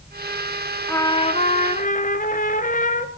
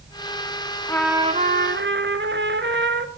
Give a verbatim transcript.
(no speech)